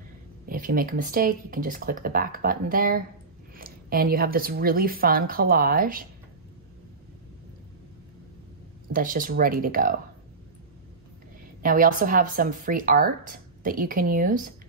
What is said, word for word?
If you make a mistake, you can just click the back button there. And you have this really fun collage that's just ready to go. Now we also have some free art that you can use.